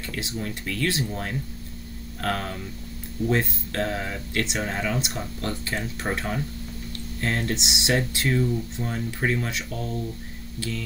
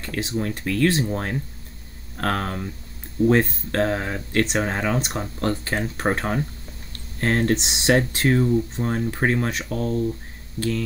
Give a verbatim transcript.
is going to be using one um, with uh, its own add-ons called Proton, and it's said to run pretty much all games